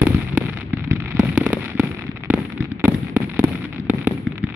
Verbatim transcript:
(no speech)